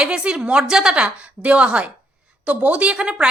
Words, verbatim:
প্রাইভেসির মর্যাদাটা দেওয়া হয়। তো বৌদি এখানে